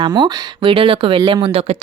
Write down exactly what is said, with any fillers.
వీడియోలోకి వెళ్ళే ముందు ఒక